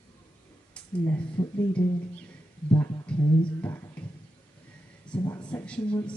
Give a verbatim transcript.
Left foot leading, back, close, back. So that section once